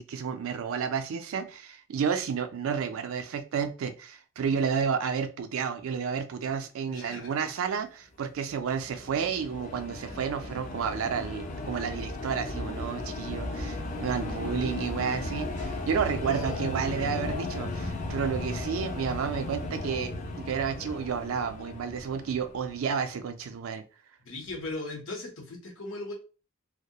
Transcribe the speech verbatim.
que se me robó la paciencia. Yo, si no, no recuerdo perfectamente, pero yo le debo haber puteado. Yo le debo haber puteado en alguna sala porque ese weón se fue y como cuando se fue nos fueron como a hablar al, como a la directora, así como, no, chiquillo, me dan bullying y weón así. Yo no recuerdo a qué weón le debo haber dicho, pero lo que sí, mi mamá me cuenta que yo era más chico, yo hablaba muy mal de ese weón, que yo odiaba a ese conchetumare. Brigio, pero entonces tú fuiste como el weón